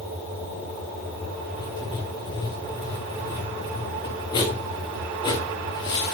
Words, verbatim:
(no speech)